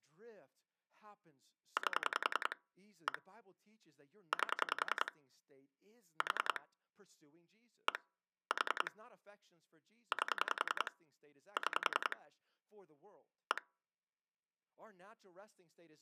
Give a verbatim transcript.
drift happens so easily. The Bible teaches that your natural resting state is not pursuing Jesus. It's not affections for Jesus. Your natural resting state is actually in your flesh for the world. Our natural resting state is